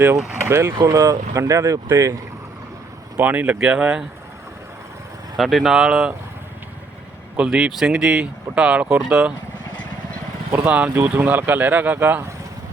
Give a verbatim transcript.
ਉਹ ਬਿਲਕੁਲ ਕੰਢਿਆਂ ਦੇ ਉੱਤੇ ਪਾਣੀ ਲੱਗਿਆ ਹੋਇਆ। ਸਾਡੇ ਨਾਲ ਕੁਲਦੀਪ ਸਿੰਘ ਜੀ, ਪਟਾਲ ਖੁਰਦ, ਪ੍ਰਧਾਨ ਯੂਥ ਵਿੰਗ ਹਲਕਾ ਲਹਿਰਾ ਗਾਗਾ।